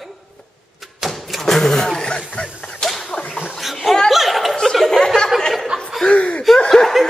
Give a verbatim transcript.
Oh,